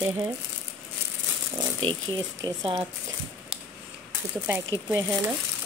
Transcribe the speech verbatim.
हैं। और देखिए इसके साथ ये तो पैकेट में है ना,